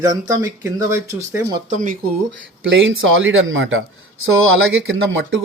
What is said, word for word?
ఇదంతా మీకు కింద వైపు చూస్తే మొత్తం మీకు ప్లెయిన్ సాలిడ్ అన్నమాట. సో అలాగే కింద మట్టు